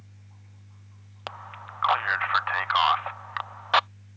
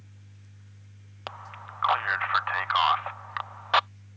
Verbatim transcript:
Cleared for takeoff.